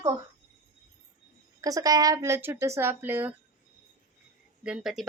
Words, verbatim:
कसं काय आहे आपलं छोटंसं आपलं गणपती